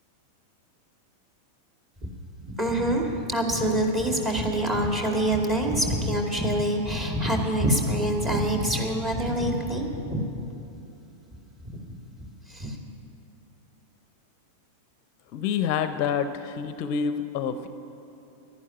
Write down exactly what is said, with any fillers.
Mm-hmm, absolutely, especially on chilly evenings. Speaking of chilly, have you experienced any extreme weather lately? We had that heat wave a